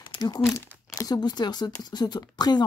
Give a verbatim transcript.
Du coup, ce booster se, se présente